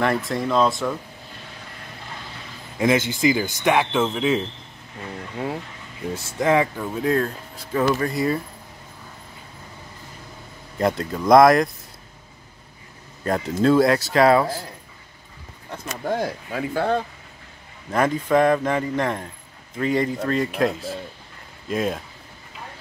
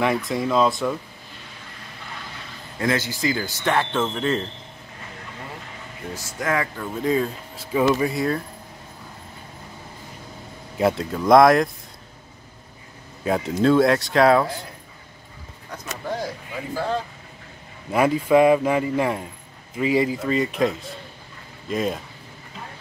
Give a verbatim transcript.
nineteen also. And as you see, they're stacked over there. Mm-hmm. They're stacked over there. Let's go over here. Got the Goliath. Got the new X-Cows. That's not bad. ninety-five? ninety-five ninety-nine. three eighty-three a case. Yeah.